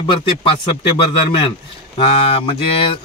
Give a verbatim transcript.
September ते पाच September दरम्यान म्हणजे